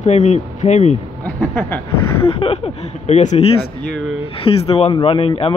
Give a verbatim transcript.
Pray me, pray me. Okay, so he's, you. he's the one running amateur.